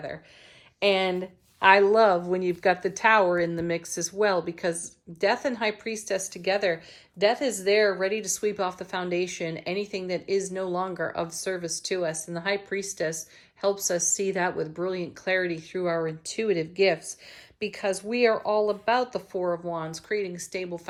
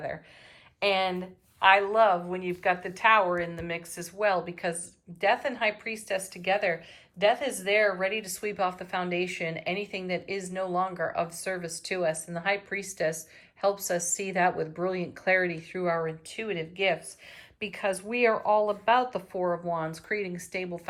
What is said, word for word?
And I love when you've got the Tower in the mix as well, because Death and High Priestess together, Death is there ready to sweep off the foundation anything that is no longer of service to us. And the High Priestess helps us see that with brilliant clarity through our intuitive gifts, because we are all about the Four of Wands, creating a stable foundation.